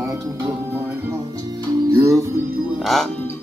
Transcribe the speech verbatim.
Bottom of my heart, girl, for you. Ah.